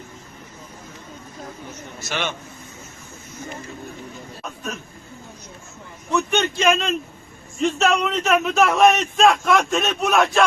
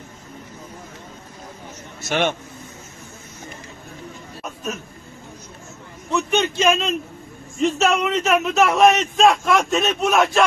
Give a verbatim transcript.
Selam. Bu Türkiye'nin yüzde on'ida müdahale etse katili bulacak.